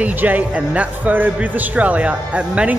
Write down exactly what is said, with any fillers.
D J and That Photo Booth Australia at Manning